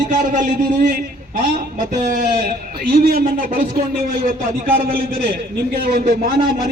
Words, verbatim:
ಅಧಿಕಾರದಲ್ಲಿದ್ದೀರಿ ಆ ಮತ್ತೆ ಇವಿಎಂ ಅನ್ನ ಬಳಸ್ಕೊಂಡು ನೀವು ಇವತ್ತು ಅಧಿಕಾರದಲ್ಲಿದ್ದೀರಿ. ನಿಮ್ಗೆ ಒಂದು ಮಾನ